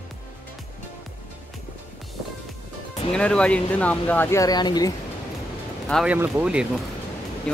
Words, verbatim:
ഇങ്ങനെ ഒരു വഴി ഉണ്ട് നമുക്ക് ആദ്യം അറിയുകയാണെങ്കിൽ ആ വഴി നമ്മൾ പോവില്ലായിരുന്നു.